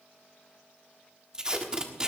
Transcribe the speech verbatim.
(no speech)